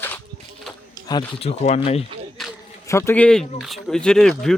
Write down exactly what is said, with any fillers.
আর কিছু খোয়ার নাই। সব থেকে ওই যে ভিউ